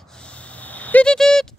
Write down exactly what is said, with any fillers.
Doot, doot, doot.